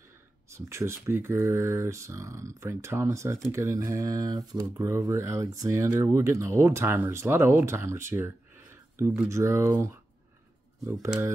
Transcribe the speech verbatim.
Some Tris Speaker, some Frank Thomas I think I didn't have. Little Grover, Alexander. We're getting the old timers. A lot of old timers here. Lou Boudreau, Lopez.